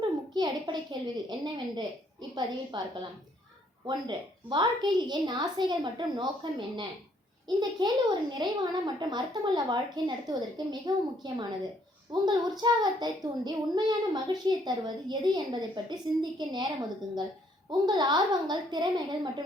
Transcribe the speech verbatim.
மூன்று முக்கிய அடிப்படை கேள்விகள் என்னவென்று இப்பதிவில் பார்க்கலாம். ஒன்று, வாழ்க்கையில் என் ஆசைகள் மற்றும் நோக்கம் என்ன? இந்த கேள்வி ஒரு நிறைவான மற்றும் அர்த்தமுள்ள வாழ்க்கையை நடத்துவதற்கு மிகவும் முக்கியமானது. உங்கள் உற்சாகத்தை தூண்டி உண்மையான மகிழ்ச்சியை தருவது எது என்பதை பற்றி சிந்திக்க நேரம் ஒதுக்குங்கள். உங்கள் ஆர்வங்கள், திறமைகள் மற்றும்